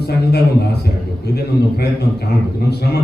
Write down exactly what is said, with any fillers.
ಸಾಗರದಾಗ ಒಂದು ಆಸೆ ಆಗಬೇಕು. ಇದೇ ನನ್ನ ಪ್ರಯತ್ನ ಕಾಣಬೇಕು, ನನ್ನ ಶ್ರಮ